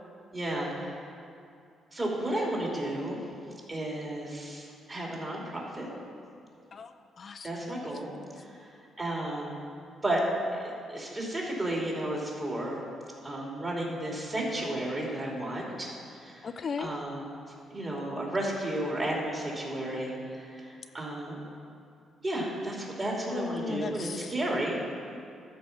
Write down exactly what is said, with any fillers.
Yeah. So what I wanna do is have a nonprofit. Oh, That's awesome. my goal. Um, but eh, specifically, you know, it's for um, running this sanctuary that I want. Okay. Um, you know, a rescue or animal sanctuary. Um, yeah, that's what that's what I want to Oh, do, and it's that's scary.